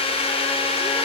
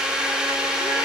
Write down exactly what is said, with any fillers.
(no speech)